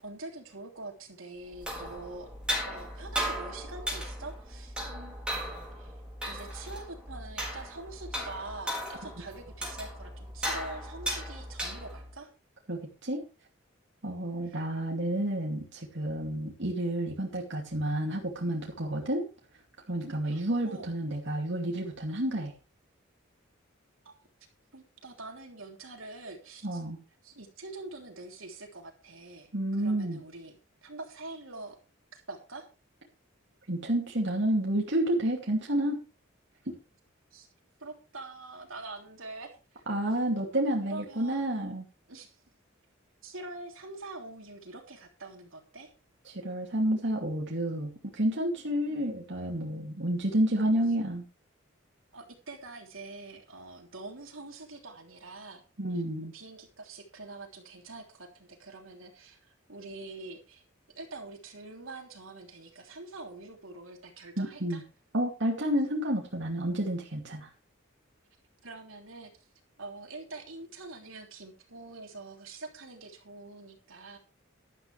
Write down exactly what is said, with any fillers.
언제든 좋을 것 같은데 너 편하게 놀 시간도 있어? 이제 칠월부터는 일단 성수기라 좀 가격이 비쌀 거라 좀 칠월 성수기 전으로 갈까? 그러겠지? 어, 나는 지금 일을 이번 달까지만 하고 그만둘 거거든? 그러니까 뭐 유월부터는 내가 유월 일일부터는 한가해. 나, 나는 연차를 어. 이틀 정도는 낼 수 있을 것 같아. 음. 그러면은 우리 삼 박 사 일로 갔다 올까? 괜찮지. 나는 뭐 일주일도 돼. 괜찮아. 부럽다. 난 안 돼. 아, 너 때문에 안 되겠구나. 칠월 삼, 사, 오, 육 이렇게 갔다 오는 거 어때? 칠월 삼, 사, 오, 육. 괜찮지. 나야 뭐 언제든지 환영이야. 어, 이때가 이제 어, 너무 성수기도 아니라 음. 비행기 값이 그나마 좀 괜찮을 것 같은데 그러면은 우리 일단 우리 둘만 정하면 되니까 삼, 사, 오, 육으로 일단 결정할까? 음. 어, 날짜는 상관없어. 나는 언제든지 괜찮아. 그러면은 어, 일단 인천 아니면 김포에서 시작하는 게 좋으니까